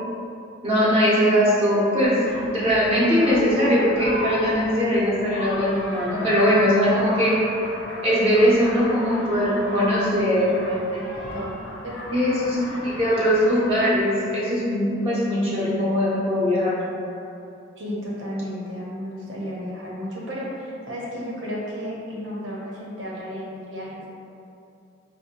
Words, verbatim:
No, nadie se gastó, pues realmente innecesario, porque cuál es la necesidad de gastar en la persona, ¿no? Pero bueno, suena como que es de eso, ¿no? Como poder conocer realmente eso es, y de otros lugares. Eso es mm, pues muy chévere como poder poder viajar.